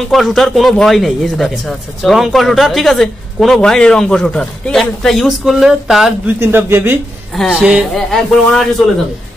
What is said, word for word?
কষ ওঠার কোনো ভয় নেই, এই যে দেখেন রং কষ ওঠার, ঠিক আছে, কোনো ভয় নেই রং কষ ওঠার, ঠিক আছে। একটা ইউজ করলে তার দুই তিনটা বেবি সে একবার অনায়াসে চলে যাবে।